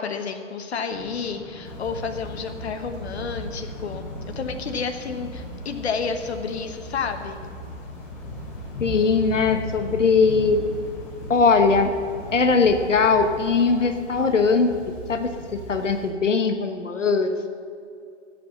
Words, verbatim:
por exemplo, sair ou fazer um jantar romântico. Eu também queria, assim, ideias sobre isso, sabe? Sim, né? Sobre... Olha, era legal ir em um restaurante, sabe esses restaurantes bem românticos,